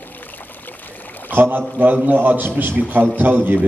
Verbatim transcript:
Kanatlarını açmış bir kartal gibi